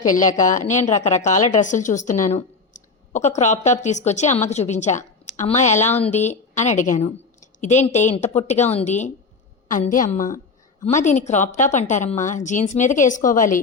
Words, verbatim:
వెళ్ళాక నేను రకరకాల డ్రెస్సులు చూస్తున్నాను. ఒక క్రాప్ టాప్ తీసుకొచ్చి అమ్మకి చూపించా. అమ్మ ఎలా ఉంది అని అడిగాను. ఇదేంటే ఇంత పొట్టిగా ఉంది అంది అమ్మ. అమ్మ దీని క్రాప్ టాప్ అంటారమ్మా, జీన్స్ మీదకి వేసుకోవాలి